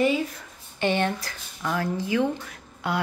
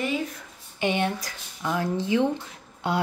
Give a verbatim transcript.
and a new